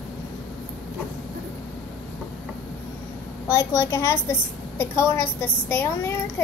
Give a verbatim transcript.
Like, like it has this, the color has to stay on there.